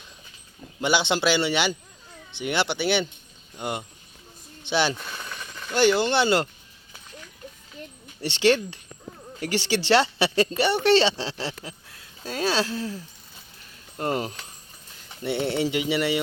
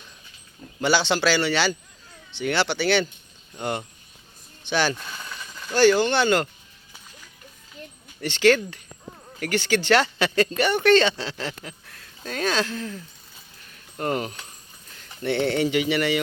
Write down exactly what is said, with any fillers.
Malakas ang preno niyan. Sige nga, patingin. Oh. Saan? Ay, oo nga, no? Skid? Nag-skid siya? Okay, ah. Ayan. Oh. Na-enjoy niya na yung